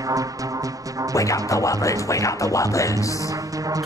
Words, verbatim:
Wake up the Wublins, wake up the Wublins.